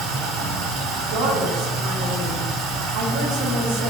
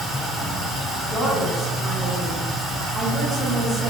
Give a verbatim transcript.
daughters. I, I heard someone say